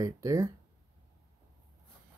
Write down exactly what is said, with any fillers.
right there.